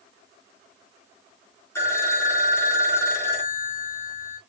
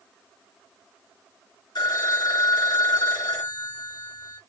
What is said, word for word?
(no speech)